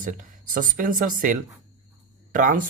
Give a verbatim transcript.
sale, suspensor sale, trans